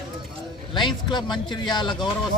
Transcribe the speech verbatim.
Lions club Mancherial గౌరవ